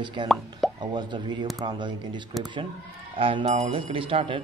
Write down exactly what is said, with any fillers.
You can watch the video from the link in description. And now let's get started.